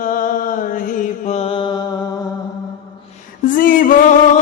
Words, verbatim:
জীবন